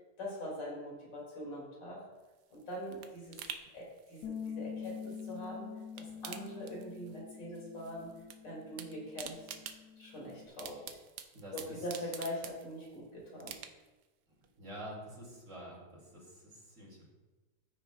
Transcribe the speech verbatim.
Das war seine Motivation am Tag. Und dann dieses, diese, diese Erkenntnis zu haben, dass andere irgendwie Mercedes fahren, während du hier kennst, schon echt traurig. Das ich glaube, dieser Vergleich hat mir nicht gut getan. Ja, das ist wahr. Das, das ist ziemlich